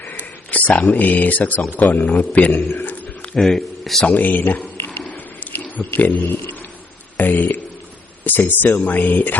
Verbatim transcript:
สามเอสักสองก้อนมาเปลี่ยนเออสองเอนะมาเปลี่ยนไอเซนเซอร์ไมค์